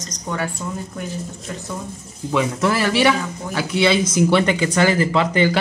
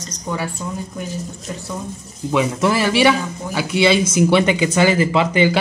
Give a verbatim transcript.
corazones pues de estas personas. Bueno, entonces Elvira, aquí hay cincuenta quetzales de parte del